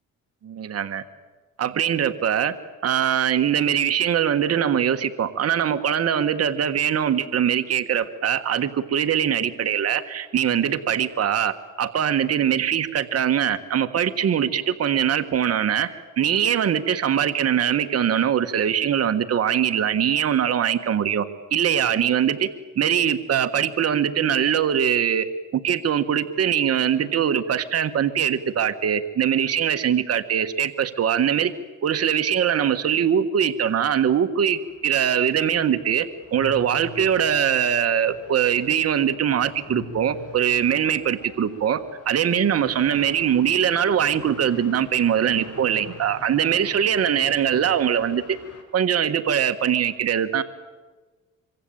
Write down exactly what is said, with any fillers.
உண்மைதாங்க. அப்படின்றப்ப, ஆ இந்த மேரி விஷயங்கள் வந்துட்டு நம்ம யோசிப்போம். ஆனா நம்ம குழந்தை வந்துட்டு அதான் வேணும் அப்படின்ற மாரி கேட்கிறப்ப, அதுக்கு புரிதலின் அடிப்படையில, "நீ வந்துட்டு படிப்பா, அப்பா வந்துட்டு இந்த மாரி ஃபீஸ் கட்டுறாங்க. நம்ம படிச்சு முடிச்சுட்டு கொஞ்ச நாள் போனோனே, நீயே வந்துட்டு சம்பாரிக்கிற நிலைமைக்கு வந்தோனே, ஒரு சில விஷயங்கள வந்துட்டு வாங்கிடலாம். நீயே உன்னால வாங்கிக்க முடியும். இல்லையா, நீ வந்துட்டு மேரி ப படிப்புல வந்துட்டு நல்ல ஒரு முக்கியத்துவம் குடுத்து, நீங்க வந்துட்டு ஒரு ஃபர்ஸ்ட் ரேங்க் வந்துட்டு எடுத்து காட்டு. இந்த மேரி விஷயங்கள செஞ்சு காட்டு. ஸ்டேட் ஃபர்ஸ்ட் வா." அந்த மேரி ஒரு சில விஷயங்கள நம்ம சொல்லி ஊக்குவித்தோம்னா, அந்த ஊக்குவிக்கிற விதமே வந்துட்டு, உங்களோட வாழ்க்கையோட ப இதையும் வந்துட்டு மாத்தி குடுக்கும். ஒரு மேன்மைப்படுத்தி குடுக்கும். அதே மேரி நம்ம சொன்ன மேரி முடியலனாலும் வாங்கி குடுக்குறதுக்கு தான் போய் முதல்ல நிப்போம் இல்லைங்களா? அந்த மேரி சொல்லி அந்த நேரங்கள்ல அவங்கள வந்துட்டு கொஞ்சம் இது ப பண்ணி வைக்கிறது தான்